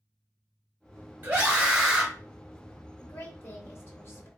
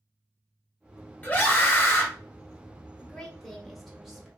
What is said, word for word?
The great thing is to respect.